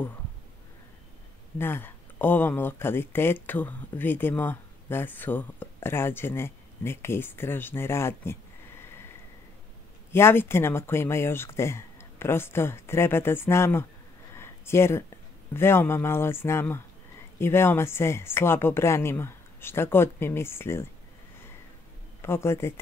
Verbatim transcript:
Na ovom lokalitetu vidimo da su rađene neke istražne radnje. Javite nam ako ima još gde. Prosto treba da znamo, jer veoma malo znamo i veoma se slabo branimo, šta god mi mislili. Pogledajte